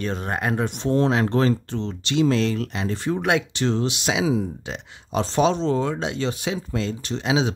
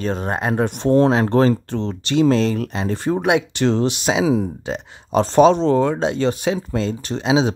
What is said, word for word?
your Android phone and going to Gmail, and if you would like to send or forward your sent mail to another